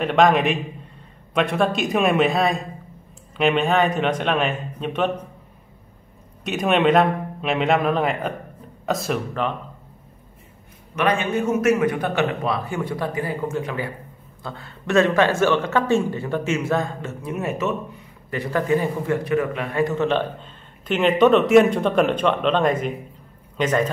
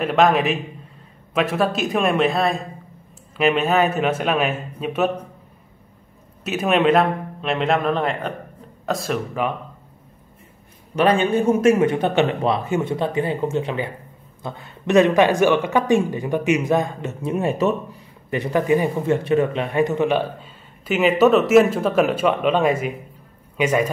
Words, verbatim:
đây là ba ngày đinh. Và chúng ta kỵ theo ngày mười hai. Ngày mười hai thì nó sẽ là ngày Nhâm Tuất. Kỵ theo ngày mười lăm, ngày mười lăm nó là ngày Ất Ất Sửu đó. Đó là những cái hung tinh mà chúng ta cần phải bỏ khi mà chúng ta tiến hành công việc làm đẹp. Đó. Bây giờ chúng ta sẽ dựa vào các cát tinh để chúng ta tìm ra được những ngày tốt để chúng ta tiến hành công việc cho được là hanh thông thuận lợi. Thì ngày tốt đầu tiên chúng ta cần lựa chọn đó là ngày gì? Ngày Giải Thần.